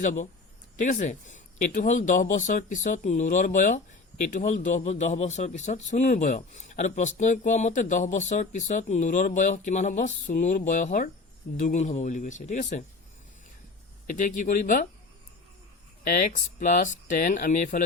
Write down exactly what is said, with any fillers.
যাব ঠিক আছে এটু হল দহ বছৰ পিছত নুৰৰ বয়স এটু হল দহ বছৰ পিছত সুনুৰ বয়স আৰু প্ৰশ্নই কোৱা মতে দহ বছৰ পিছত নুৰৰ বয়স কিমান হ'ব সুনুৰ বয়সৰ দুগুণ হ'ব বুলি কৈছে ঠিক আছে এতিয়া কি কৰিবা x plus ten আমি এফালে